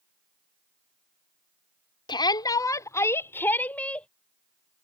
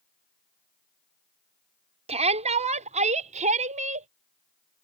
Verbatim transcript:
ten dollars? Are you kidding me?